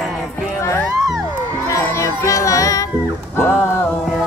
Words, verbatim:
Can you feel it? Can you feel it? Whoa.